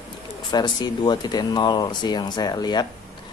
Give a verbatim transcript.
versi dua titik nol sih yang saya lihat.